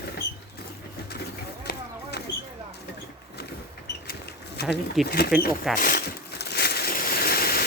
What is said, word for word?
ใช้วิกฤตให้เป็นโอกาส